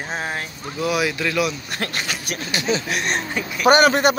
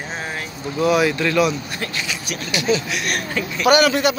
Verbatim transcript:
Hi. Bugoy, Drilon. Para na